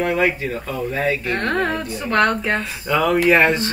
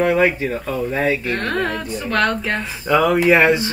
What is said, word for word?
I liked it. Oh, that gave me an idea. It's a wild guess. Oh, yes.